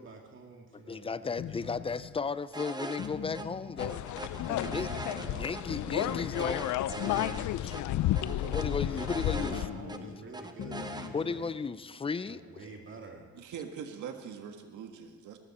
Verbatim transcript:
back home. But they got that. They got that starter for when they go back home, though. They, Yankee, Yankees. Where we go anywhere else? It's my treat tonight. What are you gonna use? What are you gonna use? It's really good. What are you gonna use? Free? Way better. You can't pitch lefties versus the Blue Jays. That's